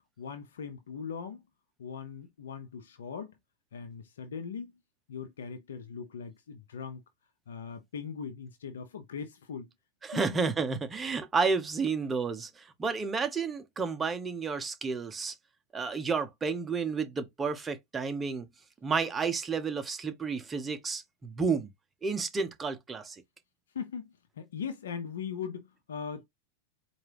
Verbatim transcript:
One frame too long, one one too short, and suddenly your characters look like s- drunk uh, penguin instead of a graceful. I have seen those. But imagine combining your skills. Uh, your penguin with the perfect timing, my ice level of slippery physics, boom, instant cult classic. Yes, and we would uh,